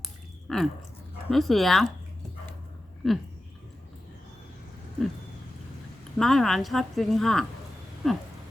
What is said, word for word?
อืมไม่เสียอืมอืมบ้านร้านชอบกินค่ะ